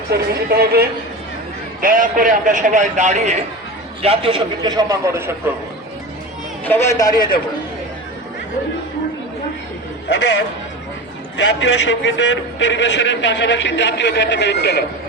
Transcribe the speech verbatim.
হবে দয়া করে আমরা সবাই দাঁড়িয়ে জাতীয় সঙ্গীতকে সম্মান প্রদর্শন করব। সবাই দাঁড়িয়ে যাব এবং জাতীয় সঙ্গীতের পরিবেশনের পাশাপাশি জাতীয় পতাকা উত্তোলন।